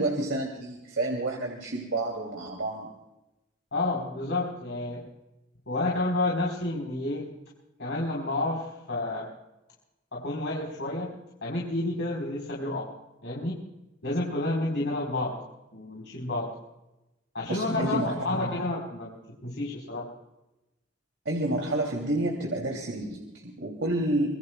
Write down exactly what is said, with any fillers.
دلوقتي سند ليك، فاهم؟ واحنا بنشيل بعض ومع بعض. اه بالظبط يعني. وانا كمان بوعد نفسي ان ايه، كمان لما اقف آه، اكون واقف شويه، امد ايدي كده اللي لسه بيقع، فاهمني؟ لازم كلنا نمد ايدينا لبعض ونشيل بعض، عشان بص، وجهة اي مرحله مرحله كده ما بتتنسيش الصراحه. اي مرحله في الدنيا بتبقى درس ليك، وكل